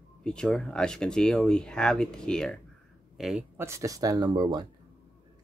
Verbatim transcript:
picture. As you can see here, we have it here. Okay, what's the style number one?